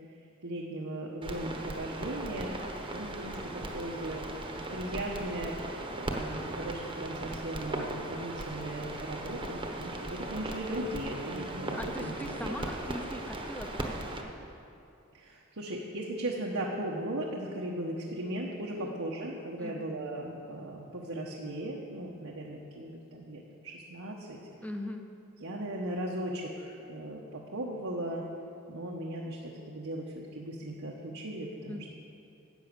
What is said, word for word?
летнего времяпрепровождения, приятное, А то есть ты сама активнее хотела? Слушай, если честно, да, пробовала. Это скорее был эксперимент уже попозже, когда я была э, повзрослее, ну, наверное, какие-то там лет шестнадцать. Мгм. Я, наверное, разочек э, попробовала, но меня, значит, от этого дела все-таки быстренько отключили, потому М. что